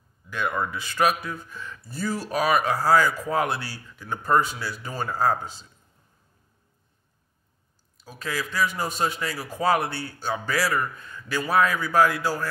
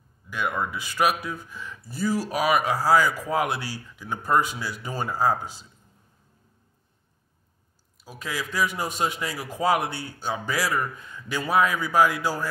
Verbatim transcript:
that are destructive, you are a higher quality than the person that's doing the opposite. Okay, if there's no such thing as quality or better, then why everybody don't have